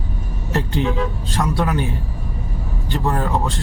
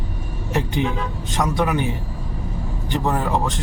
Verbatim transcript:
একটি সান্ত্বনা নিয়ে জীবনের অবশেষে